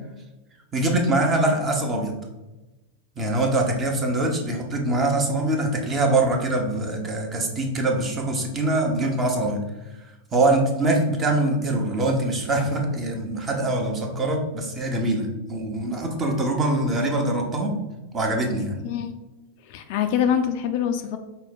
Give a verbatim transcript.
ويجيب لك معاها لحم عسل ابيض. يعني لو انت هتاكليها في ساندوتش بيحط لك معاها عسل ابيض، هتاكليها بره كده ب- ك- كستيك كده بالشوكه والسكينه، بيجيب لك معاها عسل ابيض. هو انت دماغك بتعمل ايرور، اللي هو انت مش فاهمه هي حادقه ولا مسكره، بس هي جميله ومن اكتر التجربه الغريبه اللي جربتها وعجبتني يعني. مم. على كده بقى انت بتحب الوصفات